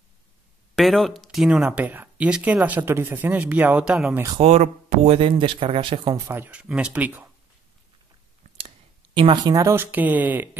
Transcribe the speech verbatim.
Pero tiene una pega, y es que las actualizaciones vía O T A a lo mejor pueden descargarse con fallos. Me explico. Imaginaros que